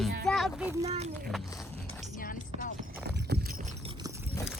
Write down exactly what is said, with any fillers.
Za об'єднання. Я не став.